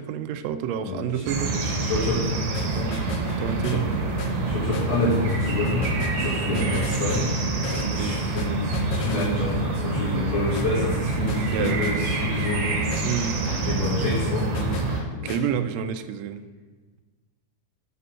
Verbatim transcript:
von ihm geschaut oder auch andere Filme? Tarantino? Ich habe alle Filme geschaut. Ich merke doch, ich weiß, dass es viel mehr ist. Kill Bill habe ich noch nicht gesehen.